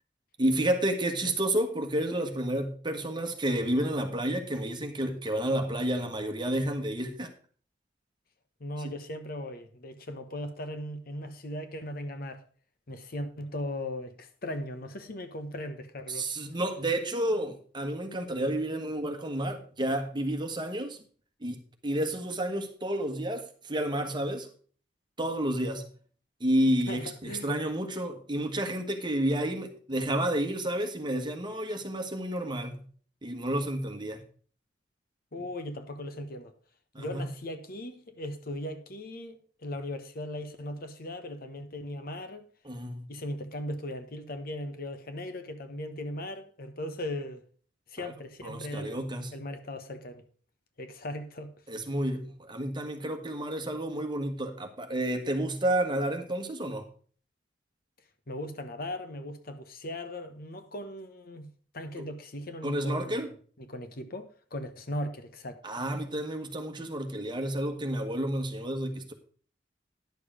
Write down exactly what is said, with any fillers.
Y fíjate que es chistoso porque eres de las primeras personas que viven en la playa que me dicen que, que van a la playa, la mayoría dejan de ir. No, yo Sí. siempre voy. De hecho, no puedo estar en, en una ciudad que no tenga mar. Me siento extraño. No sé si me comprendes, Carlos. S- No, de hecho, a mí me encantaría vivir en un lugar con mar. Ya viví dos años y, y de esos dos años todos los días fui al mar, ¿sabes? Todos los días. Y ex- extraño mucho. Y mucha gente que vivía ahí me- dejaba de ir, ¿sabes? Y me decían, no, ya se me hace muy normal. Y no los entendía. Uy, yo tampoco los entiendo. Yo Ajá. nací aquí, estudié aquí, en la universidad la hice en otra ciudad, pero también tenía mar. Ujú. Hice mi intercambio estudiantil también en Río de Janeiro, que también tiene mar. Entonces, Ah, siempre, con los siempre el, el cariocas. mar estaba cerca de mí. Exacto. Es muy, a mí también creo que el mar es algo muy bonito. Apa- eh, ¿te gusta nadar entonces o no? Me gusta nadar, me gusta bucear, no con tanques de ¿Con, oxígeno ni con snorkel? con, ni con equipo, con snorkel, exacto. Ah, a mí también me gusta mucho snorkelear, es algo que mi abuelo me enseñó desde que estoy.